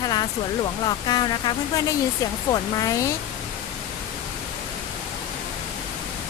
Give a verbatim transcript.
ศาลาสวนหลวงรอเก้านะคะเพื่อนๆได้ยินเสียงฝนไหม